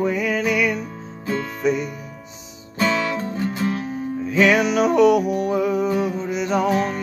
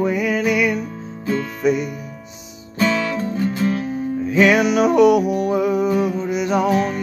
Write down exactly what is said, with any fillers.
in your face, and the whole world is on you.